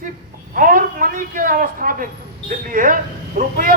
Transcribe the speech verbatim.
और मनी के अवस्था में लिए रुपये